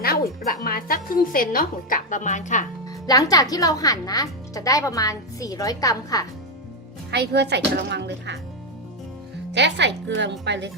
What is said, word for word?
หน้าอุ๋ยประมาณสักครึ่งเซนเนาะอุ๋ยกะประมาณค่ะหลังจากที่เราหั่นนะจะได้ประมาณสี่ร้อยกรัมค่ะให้เพื่อใส่กระมังเลยค่ะและใส่เกลือลงไปเลย